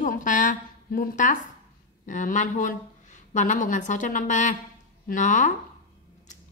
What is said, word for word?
của ông ta Mumtaz uh, Manhol vào năm một nghìn sáu trăm năm mươi ba. Nó